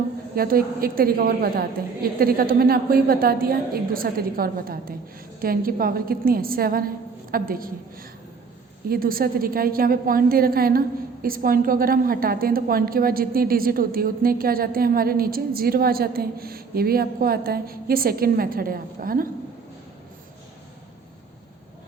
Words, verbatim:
या तो एक एक तरीका और बताते हैं। एक तरीका तो मैंने आपको ही बता दिया, एक दूसरा तरीका और बताते हैं। टेन की पावर कितनी है? सेवन है। अब देखिए ये दूसरा तरीका है कि यहाँ पे पॉइंट दे रखा है ना, इस पॉइंट को अगर हम हटाते हैं तो पॉइंट के बाद जितनी डिजिट होती है उतने क्या आ जाते हैं हमारे नीचे? जीरो आ जाते हैं। ये भी आपको आता है। ये सेकंड मेथड है आपका, है ना।